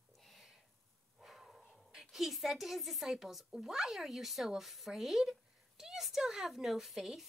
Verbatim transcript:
He said to his disciples, "Why are you so afraid? Do you still have no faith?"